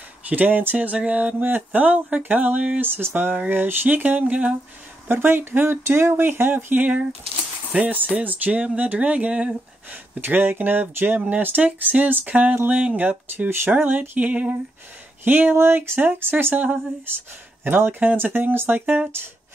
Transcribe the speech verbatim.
She dances around with all her colors as far as she can go. But wait, who do we have here? This is Jim the Dragon. The dragon of gymnastics is cuddling up to Charlotte here. He likes exercise and all kinds of things like that.